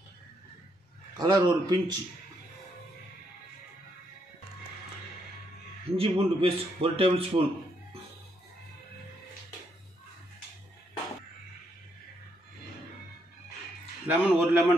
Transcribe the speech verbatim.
colour ஒரு பிஞ்சு, இஞ்சி பூண்டு பேஸ்ட் ஒரு டேபிள் ஸ்பூன், லெமன் ஒரு லெமன்,